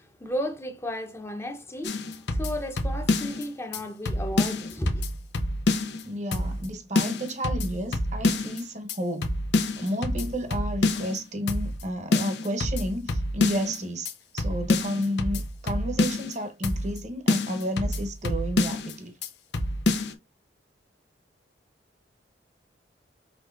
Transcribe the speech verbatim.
Growth requires honesty, so responsibility cannot be avoided. Yeah, despite the challenges, I see some hope. More people are requesting, uh, are questioning injustice. So the con- conversations are increasing and awareness is growing rapidly.